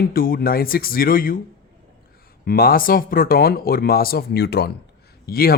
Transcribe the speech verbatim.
to nine six zero you, mass of proton और mass of neutron, ये हम